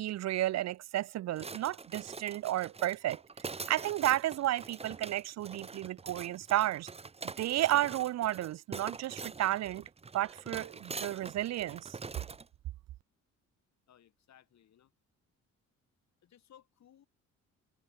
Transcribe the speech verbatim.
feel real and accessible, not distant or perfect. I think that is why people connect so deeply with Korean stars. They are role models, not just for talent, but for the resilience. Oh, exactly. You know, it is so cool